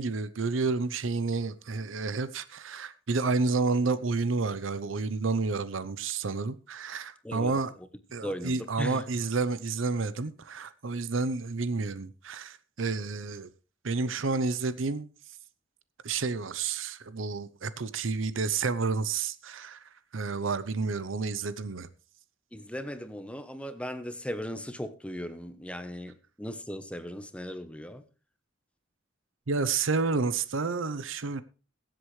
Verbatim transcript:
Gibi görüyorum şeyini e, e, hep. Bir de aynı zamanda oyunu var galiba. Oyundan uyarlanmış sanırım. Evet, Ama oyunu da e, i- oynadım. ama izleme izlemedim. O yüzden bilmiyorum. E, Benim şu an izlediğim şey var. Bu Apple T V'de Severance e, var. Bilmiyorum, onu izledim mi? İzlemedim onu ama ben de Severance'ı çok duyuyorum. Yani nasıl Severance neler oluyor? Ya Severance'da şöyle